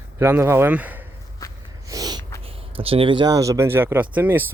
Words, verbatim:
Planowałem, znaczy nie wiedziałem, że będzie akurat w tym miejscu